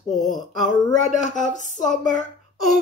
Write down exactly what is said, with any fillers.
fall, I'd rather have summer. Oh,